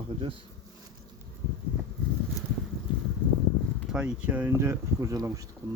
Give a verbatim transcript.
bakacağız. Ta iki ay önce kurcalamıştık bunu.